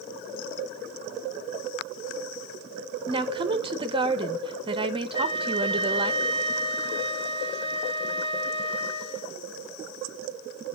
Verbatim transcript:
Now come into the garden, that I may talk to you under the light.